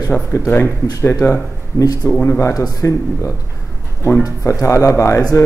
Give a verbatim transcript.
gedrängten Städter nicht so ohne weiteres finden wird. Und fatalerweise